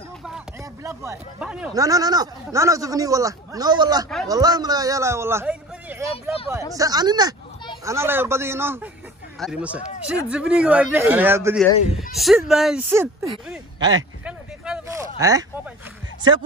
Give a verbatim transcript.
No, no, no, no, no, no, Zufni, wallah, no, wallah, wallah, mala yala, wallah. Sa anina, ana la badi no. Shit, Zufni, go away. Ya badi, hey. Shit, man, shit. Hey. Hey.